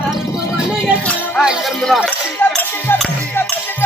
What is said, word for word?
இருந்து வா